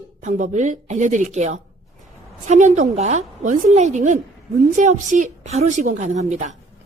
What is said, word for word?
방법을 알려드릴게요. 사면동과 원슬라이딩은 문제없이 바로 시공 가능합니다.